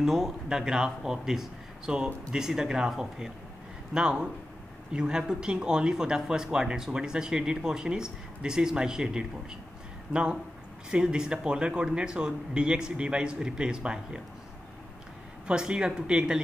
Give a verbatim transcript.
know the graph of this. So this is the graph of here. Now you have to think only for the first quadrant. So what is the shaded portion is? This is my shaded portion. Now since this is the polar coordinate, so dx dy is replaced by here. Firstly you have to take the